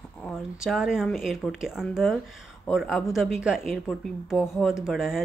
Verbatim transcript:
और जा रहे हैं हम एयरपोर्ट के अंदर। और अबू धाबी का एयरपोर्ट भी बहुत बड़ा है।